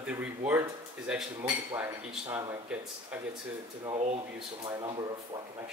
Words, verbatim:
The reward is actually multiplying each time I get I get to, to know all of you, so my number of like connections